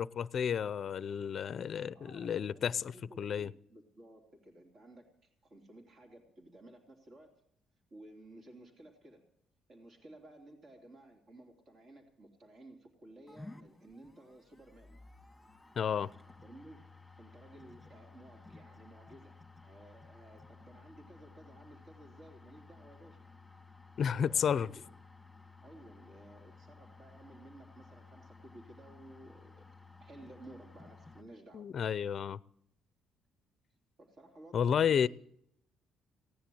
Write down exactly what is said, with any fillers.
البيروقراطية ال- ال- اللي بتحصل في الكلية. بالظبط كده، انت عندك خمسمائة حاجه بت- بتعملها في نفس الوقت. ومش المشكله في كده، المشكله بقى ان انت يا جماعه هم مقتنعينك مقتنعين في الكليه ان انت سوبرمان. اه. فاهمني؟ انت راجل آه، مع- يعني معجزه. آه، آه، طب ده انا عندي كذا وكذا، هعمل كذا ازاي؟ ماليش دعوه يا باشا. آه، اتصرف. ايوه، آه، اتصرف بقى، اعمل منك مثلا خمسة كوبي كده وحل امورك بقى نفسك، مالناش دعوه. ايوه. فبصراحه الوضع صعب والله. قوي.